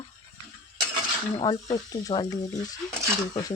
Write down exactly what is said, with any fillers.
আমি অল্প একটু জল দিয়ে দিয়েছি দিয়ে কষে